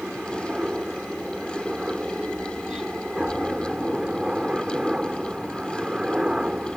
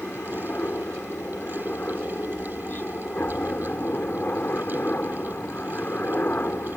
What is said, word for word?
(no speech)